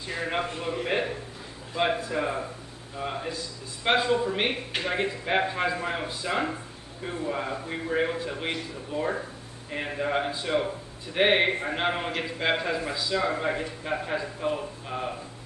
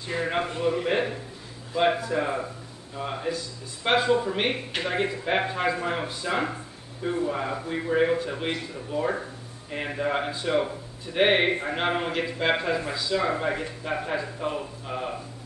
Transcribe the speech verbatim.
tearing up a little bit, but uh, uh, it's, it's special for me because I get to baptize my own son, who uh, we were able to lead to the Lord. And, uh, and so today, I not only get to baptize my son, but I get to baptize a fellow uh,